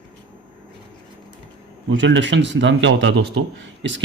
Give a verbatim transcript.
mutual induction सिद्धांत क्या होता है दोस्तों, इसके